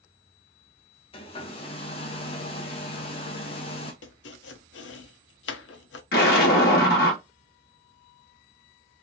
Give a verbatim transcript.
(no speech)